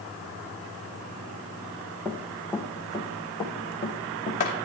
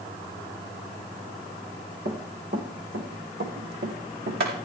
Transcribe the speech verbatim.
(no speech)